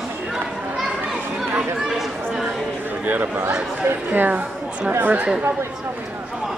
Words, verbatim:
Forget about it. Yeah, it's not worth it.